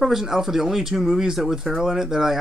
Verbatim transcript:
Prohibition Alpha, the only two movies that with Ferrell in it that I